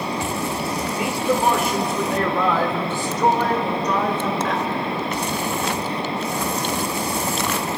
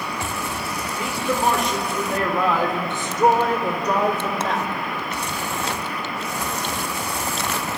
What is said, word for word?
Meet the Martians when they arrive and destroy or drive them back.